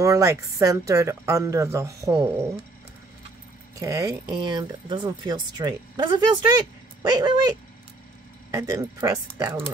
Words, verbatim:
more like centered under the hole. Okay, and it doesn't feel straight. Doesn't feel straight. Wait, wait, wait. I didn't press it down